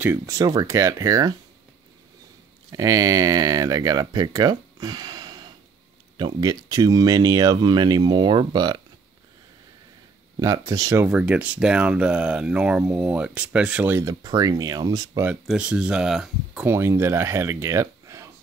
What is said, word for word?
tube. Silvercat here. And I got a pickup. Don't get too many of them anymore, but not the silver gets down to normal, especially the premiums. But this is a coin that I had to get.